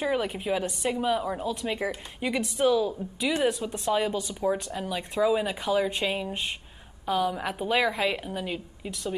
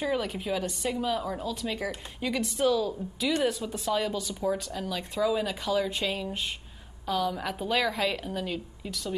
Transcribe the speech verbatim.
like if you had a Sigma or an Ultimaker, you could still do this with the soluble supports and like throw in a color change um, at the layer height, and then you'd, you'd still be